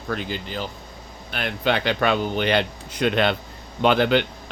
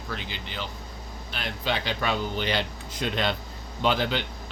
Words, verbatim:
pretty good deal. In fact, I probably had should have bought that, but